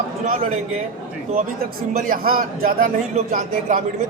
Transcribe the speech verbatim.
चुनाव लड़ेंगे तो अभी तक सिंबल यहाँ ज़्यादा नहीं लोग जानते हैं ग्रामीण में।